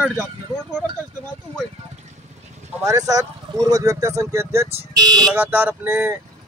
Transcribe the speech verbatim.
जाती है। Road roller का इस्तेमाल तो हुआ। हमारे साथ पूर्व अधिवक्ता संघ के अध्यक्ष जो लगातार अपने